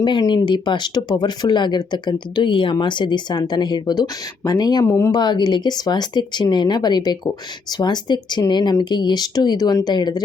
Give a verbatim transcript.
ನಿಂಬೆಹಣ್ಣಿನ ದೀಪ ಅಷ್ಟು ಪವರ್ಫುಲ್ ಆಗಿರ್ತಕ್ಕಂಥದ್ದು ಈ ಅಮಾವಾಸ್ಯೆ ದಿವಸ ಅಂತಲೇ ಹೇಳ್ಬೋದು. ಮನೆಯ ಮುಂಬಾಗಿಲಿಗೆ ಸ್ವಾಸ್ತಿಕ್ ಚಿಹ್ನೆಯನ್ನು ಬರೀಬೇಕು. ಸ್ವಾಸ್ತಿಕ್ ಚಿಹ್ನೆ ನಮಗೆ ಎಷ್ಟು ಇದು ಅಂತ ಹೇಳಿದ್ರೆ